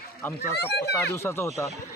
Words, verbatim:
आमचा सप्ताह सहा दिवसाचा होता.